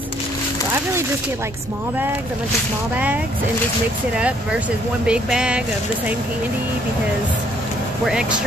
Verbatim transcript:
So I really just get like small bags, a bunch of small bags, and just mix it up versus one big bag of the same candy because we're extra